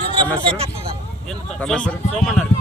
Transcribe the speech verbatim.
ತಮ್ಮ ಹೆಸರು? ತಮ್ಮ ಹೆಸರು? ಸೋಮಣ್ಣ.